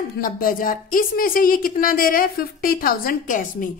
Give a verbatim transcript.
नब्बे हजार। इसमें से ये कितना दे रहे हैं, फिफ्टी थाउजेंड कैश में।